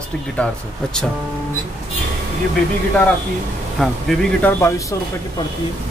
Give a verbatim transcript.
Plastic guitar से। अच्छा, ये बेबी गिटार आती है। हाँ, बेबी गिटार बाईस सौ रुपये की पड़ती है।